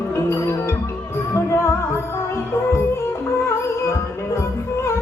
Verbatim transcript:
รอหน่อยได้ไหม